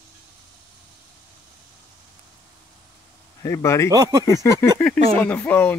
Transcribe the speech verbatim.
Hey, buddy. Oh. He's on the phone.